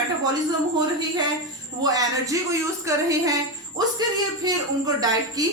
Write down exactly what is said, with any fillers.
metabolism हो रही है, वो एनर्जी को यूज कर रहे हैं, उसके लिए फिर उनको डाइट की